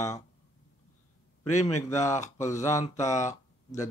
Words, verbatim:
پرې مقدار خپل ځان ته